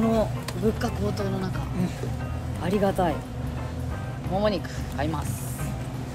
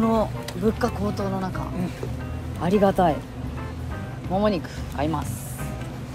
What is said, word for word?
この物価高騰の中、うん、ありがたいもも肉合います。